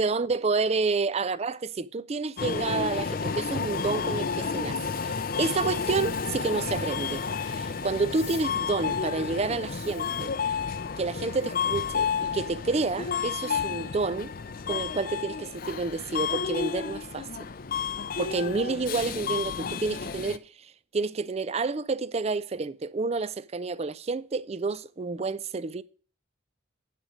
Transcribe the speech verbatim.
de dónde poder eh, agarrarte. Si tú tienes llegada a la gente, porque eso es un don con el que se nace. Esa cuestión sí que no se aprende. Cuando tú tienes don para llegar a la gente, que la gente te escuche y que te crea, eso es un don con el cual te tienes que sentir bendecido, porque vender no es fácil. Porque hay miles iguales vendiendo, tú, tú tienes que tener, tienes que tener algo que a ti te haga diferente. Uno, la cercanía con la gente, y dos, un buen servicio.